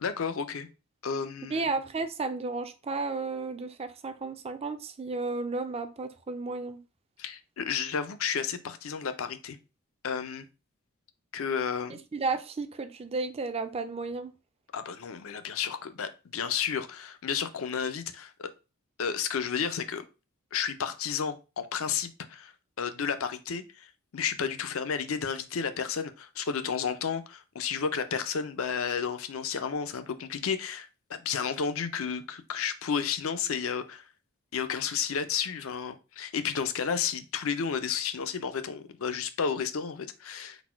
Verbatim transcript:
D'accord, ok. Mais Euh, après, ça me dérange pas euh, de faire cinquante cinquante si euh, l'homme a pas trop de moyens. J'avoue que je suis assez partisan de la parité. Euh, que euh, Et si la fille que tu dates, elle a pas de moyens? Ah bah non, mais là bien sûr que bah bien sûr, bien sûr qu'on invite. euh, euh, ce que je veux dire, c'est que je suis partisan en principe euh, de la parité, mais je suis pas du tout fermé à l'idée d'inviter la personne, soit de temps en temps, ou si je vois que la personne, bah dans- financièrement c'est un peu compliqué, bah bien entendu que, que, que je pourrais financer, y a, y a aucun souci là-dessus. Enfin. Et puis dans ce cas-là, si tous les deux on a des soucis financiers, bah en fait on va juste pas au restaurant en fait.